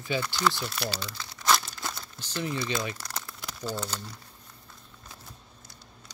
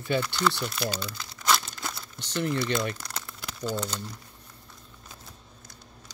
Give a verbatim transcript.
We've had two so far. I'm assuming you'll get like four of them.